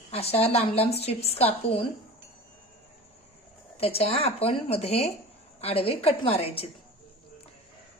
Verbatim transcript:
अशा लांब लांब स्ट्रिप्स कापून त्याच्या आपण मध्ये आडवे कट मारायचे।